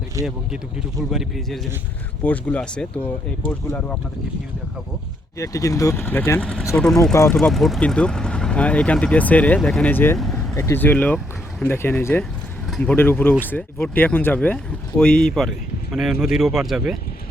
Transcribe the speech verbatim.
এবং কি কিন্তু ফুলবাড়ি ব্রিজের যে পোস্টগুলো আছে, তো এই পোস্টগুলো আরও আপনাদেরকে ভিউ দেখাবো। একটি কিন্তু দেখেন ছোটো নৌকা অথবা বোট কিন্তু এইখান থেকে সেরে দেখেন এই যে একটি যে লোক দেখেন এই যে বোটের উপরে উঠছে, বোটটি এখন যাবে ওই পারে মানে নদীর ওপার যাবে।